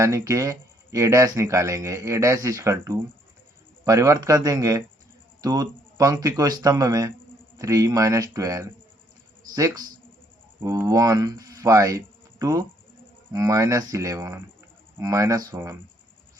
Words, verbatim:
यानी कि ए डैश निकालेंगे। ए डैश इक्वल टू परिवर्त कर देंगे तो पंक्ति को स्तंभ में three minus twelve six one five to minus eleven minus one